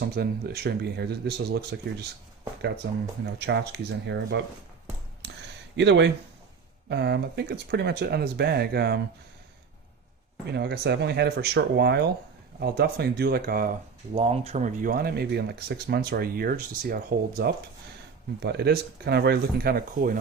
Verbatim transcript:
something that shouldn't be in here. This, this just looks like you just got some, you know, tchotchkes in here. But either way, um, I think that's pretty much it on this bag. Um, you know, like I said, I've only had it for a short while. I'll definitely do like a long-term review on it, maybe in like six months or a year, just to see how it holds up. But it is kind of already looking kind of cool, you know.